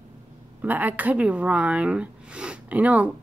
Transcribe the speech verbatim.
but I could be wrong. I know